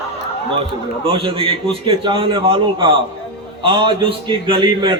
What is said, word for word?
बहुत शुक्रिया। बहुत शुक्रिया। उसके चाहने वालों का आज उसकी गली में